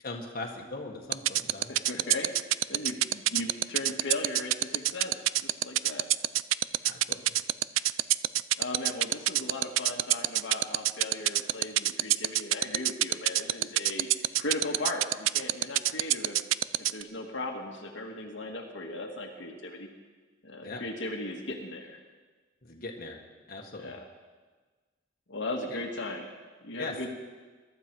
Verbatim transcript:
Comes classic gold at some point, John. Right? Then you, you turn failure into success, just like that. Absolutely. Oh, man, well, this was a lot of fun talking about how failure plays into creativity, and I agree with you, man. It is a critical part. You can't, you're not creative if, if there's no problems, if everything's lined up for you. That's not creativity. Uh, yeah. Creativity is getting there. It's getting there. Absolutely. Yeah. Well, that was a great time. You have yes. good...